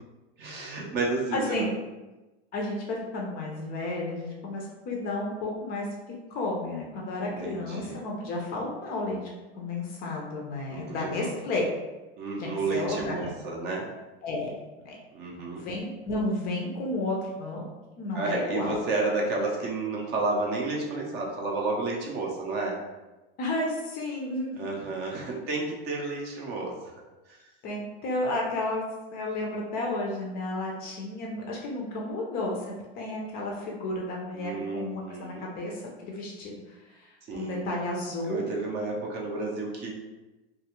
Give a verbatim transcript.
Mas assim, Assim, eu a gente vai ficando mais velho, a gente começa a cuidar um pouco mais do que come, né. Quando eu era criança, eu entendi. não podia faltar o leite condensado, né, da Uhum. Nestlé, tinha Uhum, que o ser leite outra coisa. moça, né. É, é. Uhum. Vem não vem com outro não, que não é Ah, e igual. você era daquelas que não falava nem leite condensado, falava logo leite moça, não é? Ai, sim. Aham. Tem que ter leite moça. Tem que ter aquelas eu lembro até hoje, né, a latinha, acho que nunca mudou, sempre tem aquela figura da mulher com uma coisa na Uhum. cabeça, aquele vestido com Sim. detalhe Eu azul. teve uma época no Brasil que